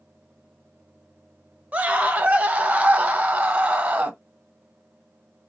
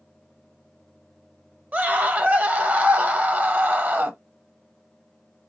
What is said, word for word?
(no speech)